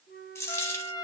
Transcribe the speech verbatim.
(no speech)